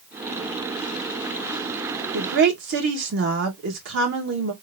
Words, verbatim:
The Great City Snob is commonly